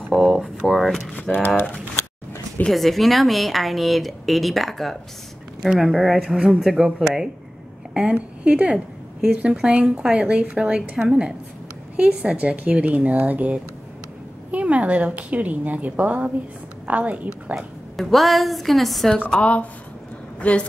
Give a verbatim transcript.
hole for that. Because if you know me, I need eighty backups. Remember, I told him to go play? And he did. He's been playing quietly for like ten minutes. He's such a cutie nugget. You're my little cutie nugget, Bobbies. I'll let you play. I was gonna soak off this